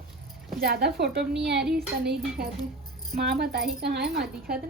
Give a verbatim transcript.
ज्यादा फोटो नहीं आ रही, इसका नहीं दिखा दे। माँ बताई कहाँ है, माँ दिखा दे।